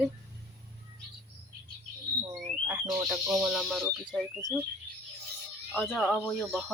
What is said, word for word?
आफ्नोवटा गमलामा रोपिसकेको छु। अझ अब यो भर्खर